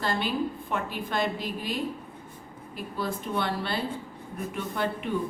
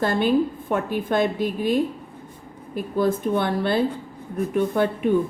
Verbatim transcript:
summing forty-five degree equals to one by root over two.